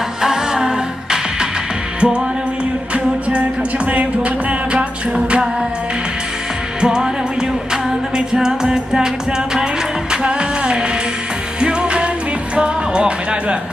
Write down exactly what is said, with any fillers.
พอได้ว่าอยู่ดูเธอคงจะไม่รู้ว่าน่ารักเท่าไรพอได้ว่าอยู่อ่านและไม่ธรรมดาก็จะไม่เหมือนใคร You make me fall ออกไม่ได้ด้วย